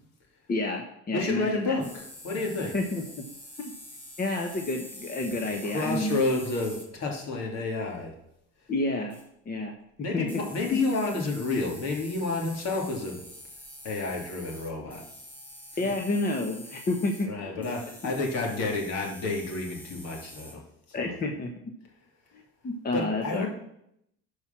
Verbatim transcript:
Yeah. yeah we should write a book. What do you think? Yeah, that's a good a good idea. Crossroads of Tesla and A I. Yeah, yeah. Maybe maybe Elon isn't real. Maybe Elon himself is an A I-driven robot. Yeah, who knows? Right, but I, I think I'm getting, I'm daydreaming too much now. So. uh, I,